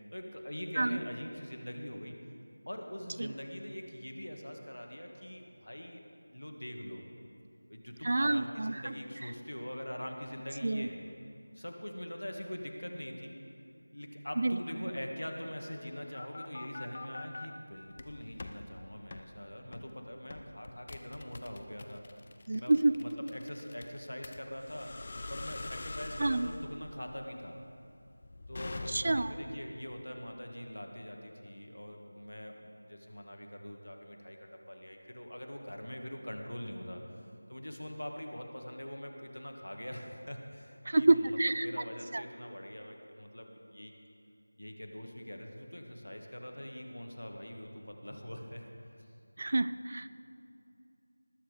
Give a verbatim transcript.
तो एक ये कह हाँ। लीजिए अजीब-सी ज़िंदगी हुई और उस जी। ज़िंदगी ने एक ये भी एहसास करा दिया कि भाई लो देख लो, जो तुम हाँ, आराम की हाँ, हाँ। ज़िंदगी सोचते हो अगर आराम की ज़िंदगी ये जी। है, सब कुछ मिल रहा था ऐसी कोई दिक्कत नहीं थी। लेकि अब तुम देखो बिल्कुल। एहतियात तुम ऐसे जीना चाहोगे तो यही समझ में आया कि बिल्कुल नहीं जीना चाहूँगा मैं ऐसा अगर मैं तो पता मैं खा-खा के इतना मोटा हो गया था। मैं मतलब एक्सेस एक्सरसाइज़ कर रहा था, तो कहीं न कहीं मैं ज़रूरत हाँ। से दुगना खाता भी था। तो अच्छा। क्योंकि देखिए ये होता है माताजी लाती जाती थी और मैं जैसे मना भी करता तो जाके मिठाई का डब्बा ले आई। फिर वो अगर वो घर में फिर वो कंट्रोल नहीं होता। तो मुझे सोन पापड़ी बहुत पसंद है, वो मैं इतना खा गया कि मतलब मेरा वज़न अच्छा। भी इतना बढ़ गया मैं मतलब कि यही कह दोस्त भी कह रहे थे, "तू तो एक्सरसाइज़ कर रहा था, ये कौन-सा भाई तू पतला हुआ है?"